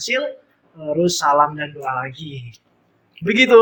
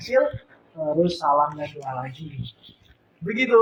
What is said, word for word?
hasil, terus salam dan doa lagi. Begitu.